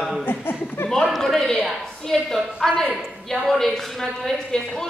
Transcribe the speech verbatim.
Molt bona idea. Si el tot anem, llavors imagineu que és un